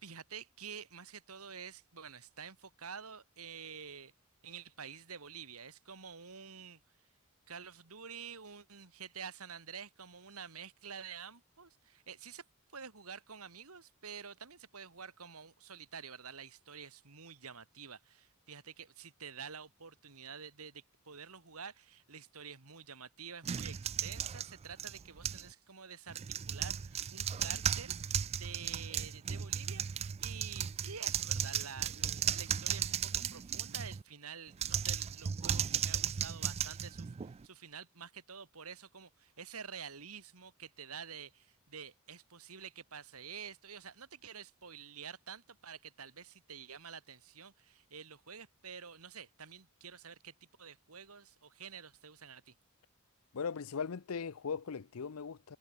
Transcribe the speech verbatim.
Fíjate que más que todo es, bueno, está enfocado eh, en el país de Bolivia. Es como un Call of Duty, un G T A San Andrés, como una mezcla de ambos. Eh, sí se puede jugar con amigos, pero también se puede jugar como un solitario, ¿verdad? La historia es muy llamativa. Fíjate que si te da la oportunidad de, de- de poderlo jugar, la historia es muy llamativa, es muy extensa. Se trata de que vos tenés como desarticular un cártel de, de Bolivia y, y eso, ¿verdad? La, la historia es un poco profunda. El final son de los juegos que me ha gustado bastante su, su final, más que todo por eso, como ese realismo que te da de, de es posible que pase esto. Y, o sea, no te quiero spoilear tanto para que tal vez si te llama la atención eh, lo juegues, pero no sé, también quiero saber qué tipo de juegos o géneros te gustan a ti. Bueno, principalmente juegos colectivos me gustan.